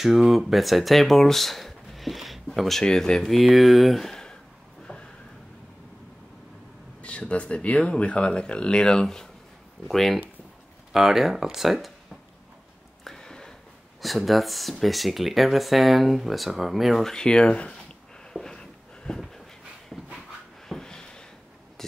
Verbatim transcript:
Two bedside tables. I will show you the view. So that's the view. We have a, like a little green area outside. So that's basically everything. We also have a mirror here.